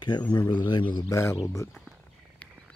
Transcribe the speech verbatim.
Can't remember the name of the battle, but